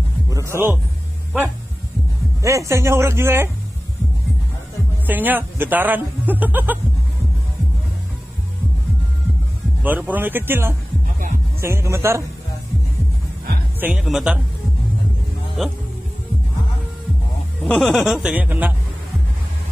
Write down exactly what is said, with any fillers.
Urag selo. Wah. Eh, sengnya urag juga ya. Sengnya getaran. Baru promi kecil lah. Sengnya gemetar. Sengnya gemetar. Tuh. Sengnya kena.